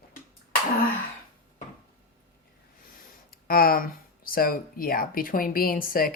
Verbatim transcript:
um, so yeah, between being sick